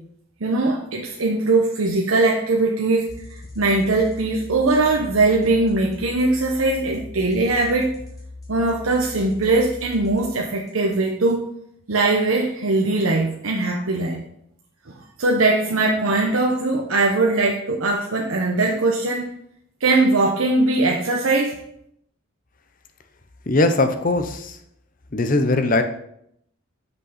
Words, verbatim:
You know, it's improve physical activities, mental peace, overall well-being, making exercise a daily habit one of the simplest and most effective way to live a healthy life and happy life. So that's my point of view. I would like to ask one another question. Can walking be exercise? Yes, of course. This is very light